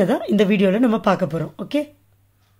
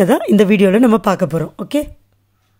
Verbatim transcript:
அதான் இந்த வீடியோல நம்ம பார்க்க போறோம். ஓகே.